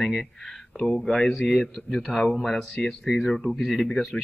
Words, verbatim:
तो गाइज ये जो था वो हमारा C S three zero two की जी डी पी का सोल्यूशन